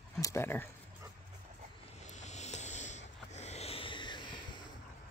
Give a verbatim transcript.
That's better.